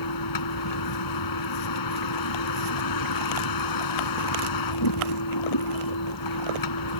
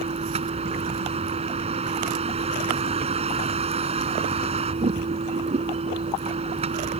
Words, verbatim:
(no speech)